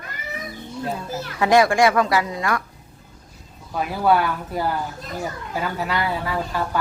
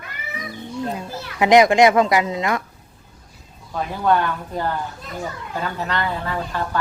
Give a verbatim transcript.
คันแล้วก็แล้วพร้อมกันเนาะก่อนยังว่าเพื่อไปทำทนายทนายพาไป